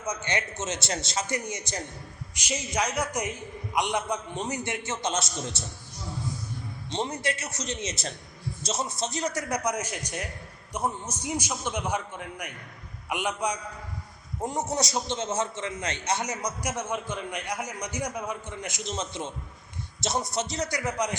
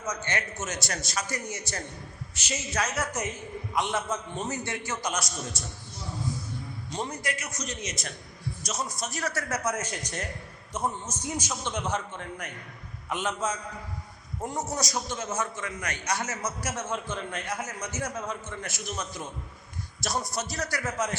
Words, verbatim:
পাক অ্যাড করেছেন, সাথে নিয়েছেন, সেই জায়গাতেই আল্লাহ পাক মুমিনদেরকেও তালাশ করেছেন, মুমিনদেরকেও খুঁজে নিয়েছেন। যখন ফজিলতের ব্যাপারে এসেছে তখন মুসলিম শব্দ ব্যবহার করেন নাই আল্লাহ পাক, অন্য কোনো শব্দ ব্যবহার করেন নাই, আহলে মক্কা ব্যবহার করেন নাই, আহলে মদিনা ব্যবহার করেন নাই। শুধুমাত্র যখন ফজিলতের ব্যাপারে